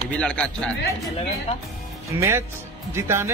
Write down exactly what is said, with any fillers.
ये भी लड़का अच्छा है। मैच जिताने